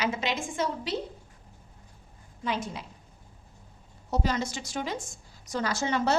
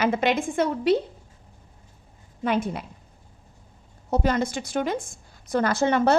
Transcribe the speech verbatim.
and the predecessor would be ninety-nine. Hope you understood, students. So natural number